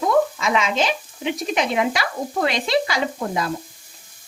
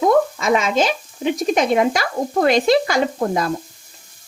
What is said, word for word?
అలాగే రుచికి తగినంత ఉప్పు వేసి కలుపుకుందాము.